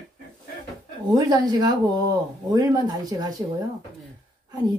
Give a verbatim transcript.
오 일 단식하고 오 일만 단식하시고요. 네. 한